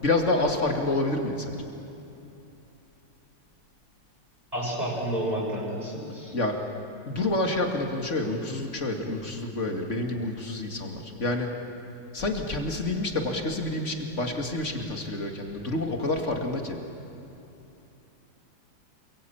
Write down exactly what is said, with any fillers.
Biraz daha az farkında olabilir miydi sence? Az farkında olmaktan nasılsınız? Ya durmadan şey hakkında konuşuyor ya, uykusuzluk şöyledir, uykusuzluk böyledir. Benim gibi uykusuz insanlar. Yani sanki kendisi değilmiş de başkası biriymiş gibi, başkasıymış gibi tasvir ediyor kendini. Durumun o kadar farkında ki.